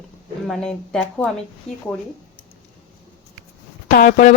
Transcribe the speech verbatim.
মানে দেখো আমি কি করি। তারপরে